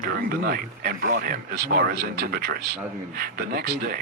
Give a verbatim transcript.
during the night and brought him as far as Antipatris. The next day,